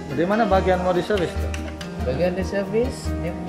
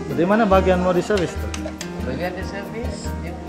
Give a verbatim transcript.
Bagaimana bagian mau diservis tuh? Bagian diservis yang